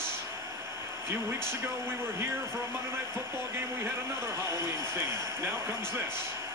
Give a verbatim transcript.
A few weeks ago, we were here for a Monday Night Football game. We had another Halloween theme. Now comes this.